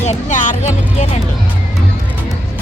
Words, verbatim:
ఇవన్నీ ఆర్గానిక్కేనండి.